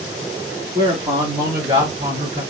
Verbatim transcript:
Whereupon Mona got upon her